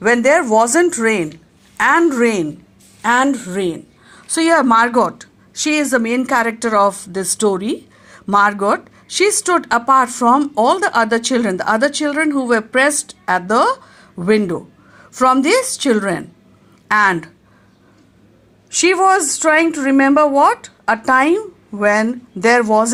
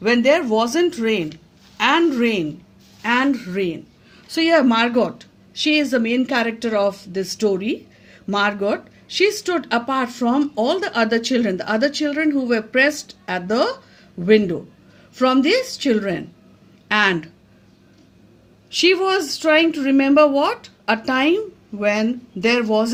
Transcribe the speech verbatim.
when there wasn't rain, and rain, and rain. So here Margot, she is the main character of this story. Margot, she stood apart from all the other children, the other children who were pressed at the window. From these children, and she was trying to remember what? A time when there was